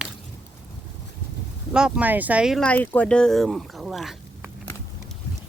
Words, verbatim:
รอบใหม่ใสไลกว่าเดิมเขาว่า